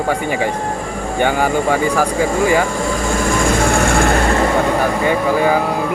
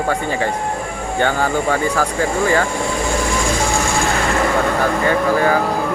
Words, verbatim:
pastinya guys. Jangan lupa di subscribe dulu ya. Jangan lupa di subscribe kalau yang